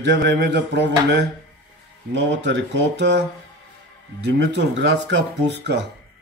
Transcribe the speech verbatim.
Дойде време да пробваме новата реколта Димитровградска пуска.